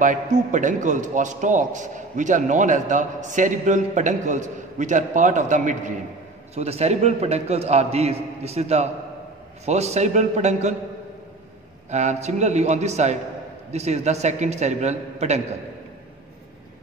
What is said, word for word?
by two peduncles or stalks which are known as the cerebral peduncles, which are part of the midbrain. So the cerebral peduncles are these. This is the first cerebral peduncle, and similarly on this side, this is the second cerebral peduncle.